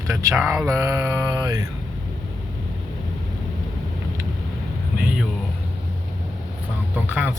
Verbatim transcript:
แต่เช้าเลยนี่อยู่ฝั่งตรงข้าม